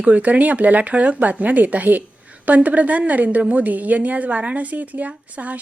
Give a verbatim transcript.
कुलकर्णी आपल्याला ठळक बातम्या देत आहे. पंतप्रधान नरेंद्र मोदी यांनी आज वाराणसी इथल्या सहाशे